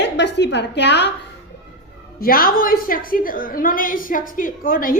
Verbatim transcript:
एक बस्ती पर, क्या या वो इस शख्स उन्होंने इस शख्स की को नहीं